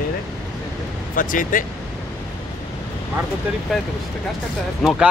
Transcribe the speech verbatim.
Facete? Marco, te ripeto, questa casca a terra. No,